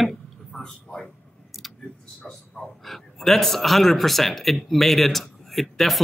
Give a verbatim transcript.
The first flight, you did discuss the probability. That's one hundred percent. It made it, it definitely